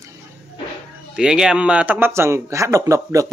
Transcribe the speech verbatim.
Thì anh em thắc mắc rằng hát độc lập được